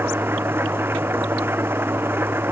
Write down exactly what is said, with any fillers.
(no speech)